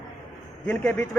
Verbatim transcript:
जिनके बीच में